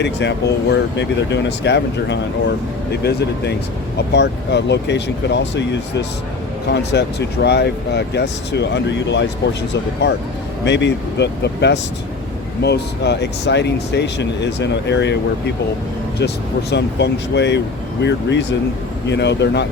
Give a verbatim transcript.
Example where maybe they're doing a scavenger hunt or they visited things. A park uh, location could also use this concept to drive uh, guests to underutilized portions of the park. Maybe the, the best, most uh, exciting station is in an area where people just, for some feng shui weird reason, you know, they're not